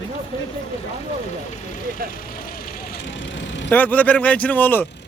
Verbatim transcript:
Evet, bu da benim kayınçının oğlu.